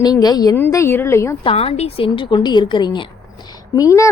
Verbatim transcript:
நீங்கள் எந்த இருளையும் தாண்டி சென்று கொண்டு இருக்கிறீங்க. மீன